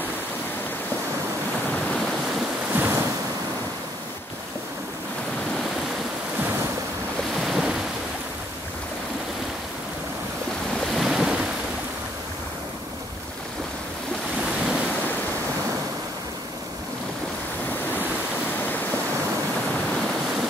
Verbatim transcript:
(no speech)